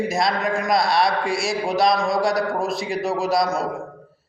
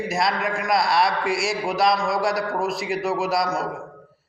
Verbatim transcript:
ध्यान रखना, आपके एक गोदाम होगा तो पड़ोसी के दो गोदाम होगा।